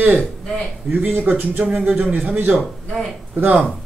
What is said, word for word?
네. 육이니까 중점 연결 정리 삼이죠? 네. 그 다음